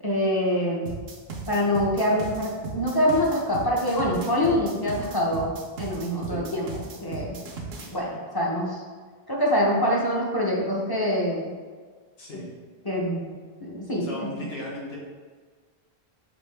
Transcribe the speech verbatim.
eh, para no quedarnos, para no quedarnos atascados, para que, bueno, Hollywood no quede atascado en lo mismo todo el tiempo. Que, bueno, sabemos, creo que sabemos cuáles son los proyectos que... Sí. Que, sí. Son literalmente